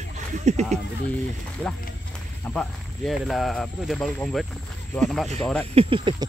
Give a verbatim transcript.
uh, Jadi itulah, nampak dia adalah apa tu, dia baru convert. Luar nampak tutup aurat.